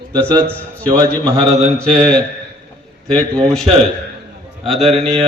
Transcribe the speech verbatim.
तसंच शिवाजी महाराजांचे थेट वंशज आदरणीय